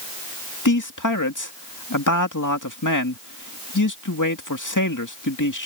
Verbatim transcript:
These pirates, a bad lot of men, used to wait for sailors to be